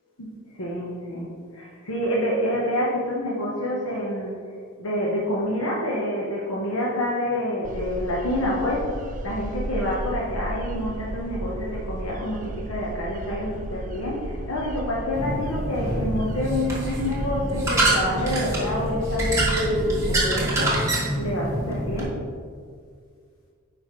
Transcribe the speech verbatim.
Sí, sí. Sí, eh, ve- eh, vea que estos negocios em, de, de comida, de, de comida acá de, de latina, pues, la gente que va por allá y monta esos negocios de comida como típica de acá les ha ido súper bien. No, dicho, cualquier latino que, que monte un, un negocio y que trabaje de verdad honestamente, le va súper bien.